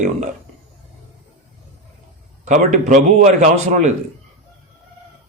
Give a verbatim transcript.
ఉన్నారు. కాబట్టి ప్రభువు వారికి అవసరం లేదు.